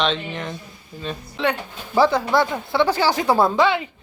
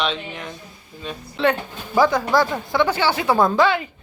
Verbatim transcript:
Ayun yan. Bata, bata. Sa labas ka kasi tumambay.